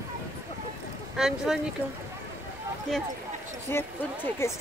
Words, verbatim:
Angela, Nico. Here. Here, go and take it.